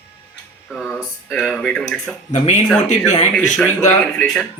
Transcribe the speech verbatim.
Uh, uh, wait a minute, sir. The main sir, motive behind issuing the inflation.